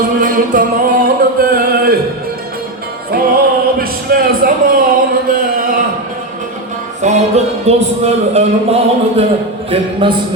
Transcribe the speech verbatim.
zamanıdır, sağ işle zamanıdır, sadık dostlar ermanıdır, gitmez